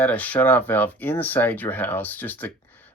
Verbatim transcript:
Add a shutoff valve inside your house just to